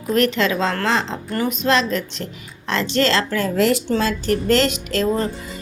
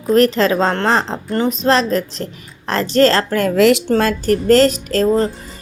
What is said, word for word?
With હરવામાં આપનું સ્વાગત છે। આજે આપણે વેસ્ટમાંથી બેસ્ટ એવો